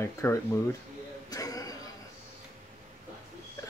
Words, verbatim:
My current mood.